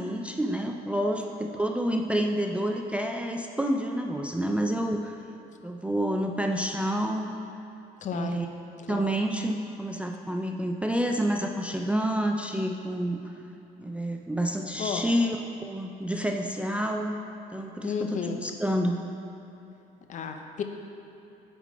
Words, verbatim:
Mente, né, lógico que todo empreendedor ele quer expandir o negócio, né, mas eu eu vou no pé no chão, Claro. eh, inicialmente começar com uma microempresa mais aconchegante, com eh, bastante Ó. estilo, diferencial, então por isso que eu tô te Uhum. buscando. Ah,